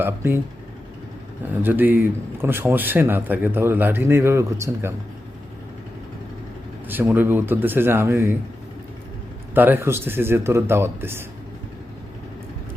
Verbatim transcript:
আপনি যদি কোনো সমস্যাই না থাকে তাহলে লাঠি নিয়ে এইভাবে ঘুরছেন কেন? সে মুরব্বী উত্তর দিচ্ছে যে আমি তারে খুঁজতেছি যে তোর দাওয়াত দিছে।